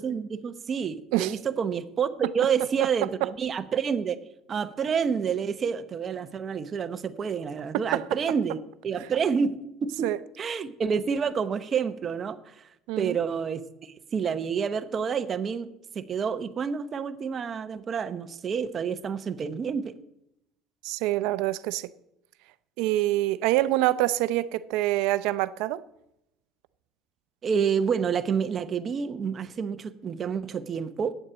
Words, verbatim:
dijo, sí, lo he visto con mi esposo, y yo decía dentro de mí, aprende, aprende, le decía, te voy a lanzar una lisura, no se puede en la grabatura, aprende, y aprende, sí. Que le sirva como ejemplo, ¿no? Mm. Pero este, sí, la llegué a ver toda y también se quedó, ¿y cuándo es la última temporada? No sé, todavía estamos en pendiente. Sí, la verdad es que sí. ¿Y hay alguna otra serie que te haya marcado? Eh, bueno, la que, me, la que vi hace mucho, ya mucho tiempo